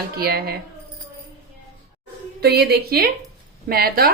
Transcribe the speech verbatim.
किया है। तो ये देखिए मैदा